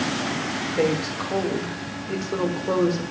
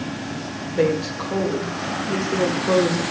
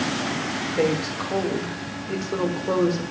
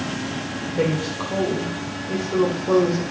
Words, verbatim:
It's cold. These little closed